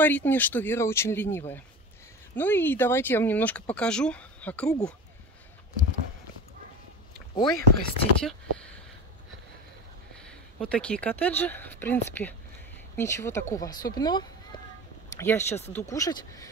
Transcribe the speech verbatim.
Говорит мне, что Вера очень ленивая. Ну и давайте я вам немножко покажу округу. Ой, простите. Вот такие коттеджи. В принципе, ничего такого особенного. Я сейчас иду кушать.